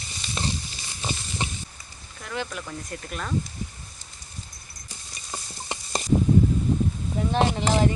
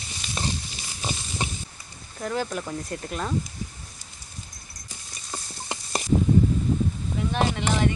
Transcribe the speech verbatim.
கருவேப்பிலை கொஞ்சம் சேர்த்துக்கலாம். வெங்காயம் நல்லா வதங்கி